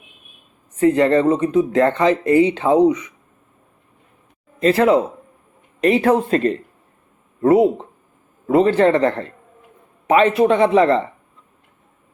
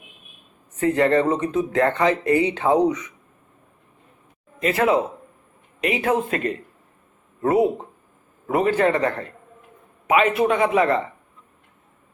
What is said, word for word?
সেই জায়গাগুলো কিন্তু দেখায় এইট হাউস। এছাড়াও এইট হাউস থেকে রোগ রোগের জায়গাটা দেখায়, পায়ে চোটাঘাত লাগা,